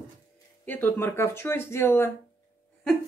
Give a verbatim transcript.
И тут морковчой сделала.